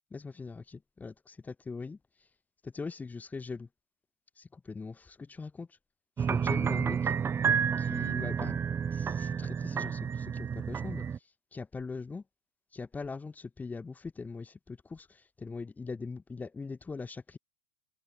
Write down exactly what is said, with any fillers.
Laisse-moi finir, ok. Voilà, donc c'est ta théorie. Ta théorie, c'est que je serais jaloux. C'est complètement fou ce que tu racontes. J'aime un mec qui m'a bah, je suis traité, c'est genre c'est pour ceux qui n'ont pas de logement, mais qui a pas le logement, qui a pas l'argent de se payer à bouffer, tellement il fait peu de courses, tellement il, il a des, mou- il a une étoile à chaque